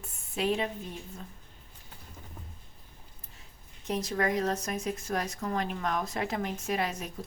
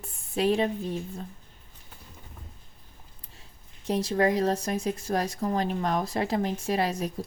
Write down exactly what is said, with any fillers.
Cera viva. Quem tiver relações sexuais com um animal certamente será executado.